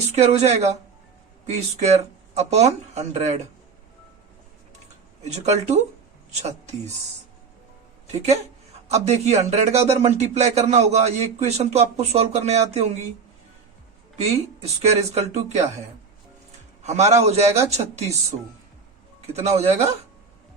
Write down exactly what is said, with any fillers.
Square हो जाएगा, P square upon hundred equal to छत्तीस। ठीक है, अब देखिए हंड्रेड का उधर मल्टीप्लाई करना होगा, ये इक्वेशन तो आपको सॉल्व करने आते होंगी। पी स्क्वायर इक्वल टू क्या है हमारा, हो जाएगा छत्तीस सौ। कितना हो जाएगा,